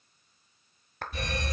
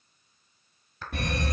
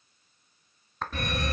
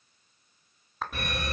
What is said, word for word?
(no speech)